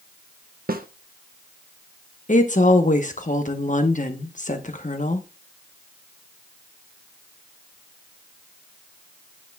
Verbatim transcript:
"It's always cold in London," said the Colonel.